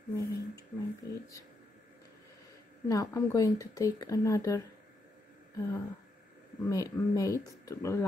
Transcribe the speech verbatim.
moving to my beads. Now I'm going to take another uh, maid to